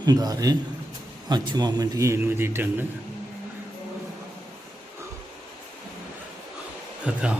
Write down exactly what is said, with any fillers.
దారి వచ్చి మా ఇంటికి ఎనిమిది టన్ను కదా.